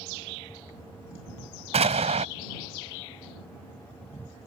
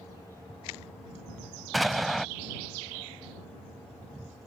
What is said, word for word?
(no speech)